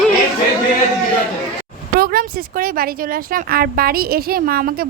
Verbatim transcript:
Programme শেষ করে বাড়ি চলে আসলাম। আর বাড়ি এসে মা আমাকে